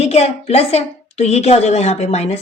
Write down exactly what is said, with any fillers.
ठीक है, प्लस है तो ये क्या हो जाएगा यहाँ पे माइनस।